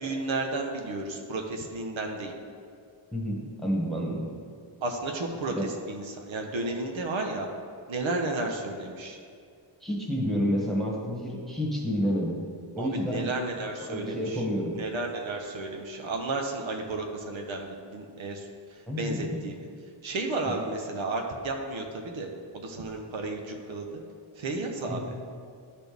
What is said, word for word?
düğünlerden biliyoruz, protestliğinden değil. Hı hı. Anladım, anladım. Aslında çok Ya protest bir insan. Yani döneminde var ya, neler neler söylemiş. hiç bilmiyorum mesela Masterchef'i hiç dinlemedim. O Abi yüzden neler neler hani şey söylemiş. yapamıyorum. Neler neler söylemiş. Anlarsın Ali Borakas'a neden din- e, Hı hı. benzettiğimi. Şey var abi, Evet. mesela artık yapmıyor tabii de. O da sanırım parayı cukkaladı. Feyyaz Hı. abi.